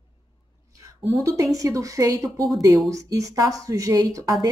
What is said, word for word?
O mundo tem sido feito por Deus e está sujeito a